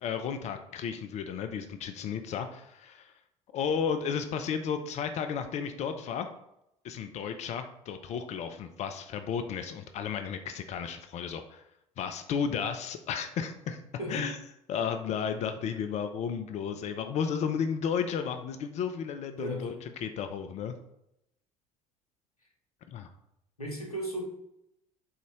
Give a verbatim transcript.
äh, runterkriechen würde, ne, diesen Chichén Itzá. Und es ist passiert, so zwei Tage nachdem ich dort war, ist ein Deutscher dort hochgelaufen, was verboten ist. Und alle meine mexikanischen Freunde so, warst du das? Ach nein, dachte ich mir, warum bloß, ey, warum muss das unbedingt ein Deutscher machen? Es gibt so viele Länder, wo Deutsche geht da hoch, ne? Ah. Mexiko ist so